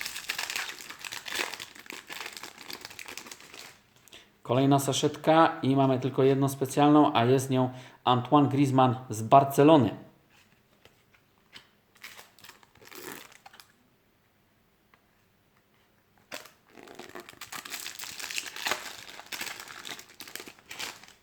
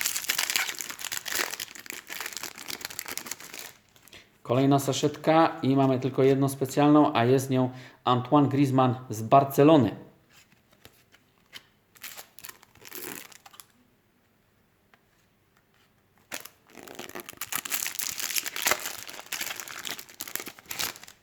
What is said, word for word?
Kolejna saszetka i mamy tylko jedną specjalną, a jest nią Antoine Griezmann z Barcelony.